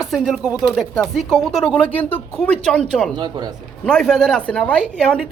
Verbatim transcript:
সেঞ্জেল কবুতর দেখতে আসি। কবুতরগুলো কিন্তু খুবই চঞ্চল, নয় পরে আছে, নয় ফেদারে আছে না ভাই? এখন